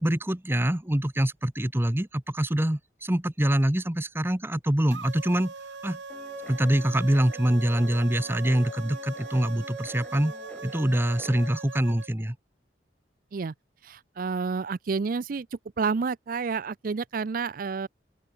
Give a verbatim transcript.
Berikutnya, untuk yang seperti itu lagi, apakah sudah sempat jalan lagi sampai sekarang, Kak, atau belum? Atau cuman, ah, seperti tadi Kakak bilang, cuman jalan-jalan biasa aja yang deket-deket itu nggak butuh persiapan, itu udah sering dilakukan mungkin ya? Iya, eee, akhirnya sih cukup lama, Kak, ya, akhirnya karena, eee